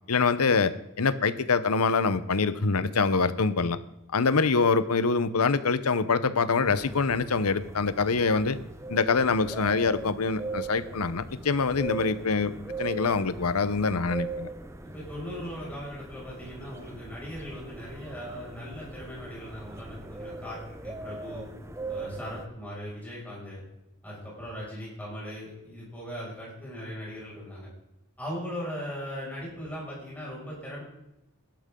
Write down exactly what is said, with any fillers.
இல்லன்னா வந்து என்ன பைத்தியக்காரத்தனமாலாம் நம்ம பண்ணியிருக்கோம்னு நெனச்சு அவங்க வருத்தமும் படலாம். அந்த மாரி ஒரு இருபது, முப்பது ஆண்டு கழிச்சு அவங்க படத்த பார்த்தவங்க ரசிக்கணும்னு நெனச்சு அவங்க எடுத்து அந்த கதைய வந்து இந்த கதை நமக்கு சரியா இருக்கும் அப்படின்னு செலக்ட் பண்ணாங்கன்னா, நிச்சயமா வந்து இந்த மாரி பிர பிரச்சனைகள்லாம் அவங்களுக்கு வராதுன்னு தான் நான் நெனைப்பேங்க. இப்ப தொண்ணூறுகளோட காலகட்டத்தில பார்த்தீங்கன்னா, உங்களுக்கு நடிகர்கள் வந்து நெறைய நல்ல திறமை நடிகர்கள் இருந்தாங்க. உதாரணத்துக்கு வந்து கார்த்திக், பிரபு, அ சரத்குமாரு, விஜயகாந்த், அதுக்கப்புறம் ரஜினி, கமலு, இது போக அதுக்கு அடுத்து நெறைய நடிகர்கள் இருந்தாங்க. அவங்களோட நடிப்புலாம் பார்த்தீங்கன்னா, ரொம்ப திறம்